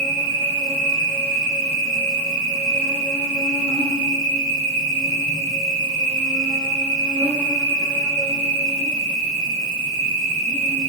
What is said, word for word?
(no speech)